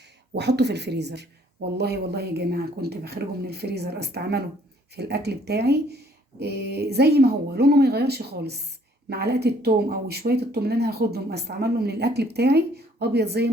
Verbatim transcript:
واحطه في الفريزر. والله والله يا جماعه كنت بخرجه من الفريزر استعمله في الاكل بتاعي إيه زي ما هو، لونه ما يغيرش خالص. معلقه الثوم او شويه الثوم اللي انا هاخدهم استعملهم للاكل بتاعي ابيض زي